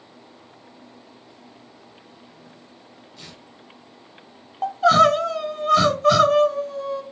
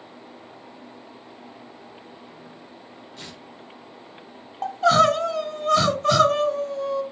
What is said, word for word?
(no speech)